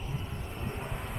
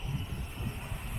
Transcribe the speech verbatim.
(no speech)